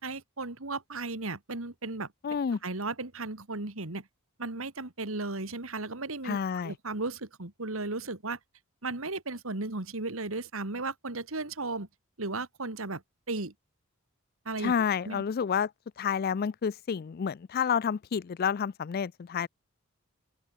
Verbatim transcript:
ให้คนทั่วไปเนี่ยเป็น เป็นแบบ เป็นหลอืม ายร้อย เป็นพันคนเห็นเนี่ย มันไม่จำเป็นเลยใช่ไหมคะ? แล้วก็ไม่ได้ใชมีผลใน่ ความรู้สึกของคุณเลย รู้สึกว่ามันไม่ได้เป็นส่วนหนึ่งของชีวิตเลยด้วยซ้ำ ไม่ว่าคนจะชื่นชม หรือว่าคนจะแบบติ อะไรใชอย่ างงี้ใช่ไหมคะ? เรารู้สึกว่าสุดท้ายแล้วมันคือสิ่ง เหมือนถ้าเราทำผิด หรือเราทำสำเร็จ สุดท้าย